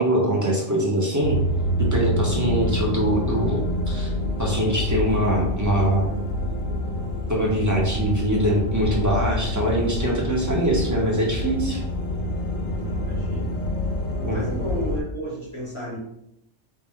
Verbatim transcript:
quando acontece coisas assim, e perde o paciente, ou do, do paciente ter uma, uma probabilidade de vida muito baixa, então a gente tenta pensar nisso, né? Mas é difícil. Imagina. Mas é bom, né? Pô, a gente pensar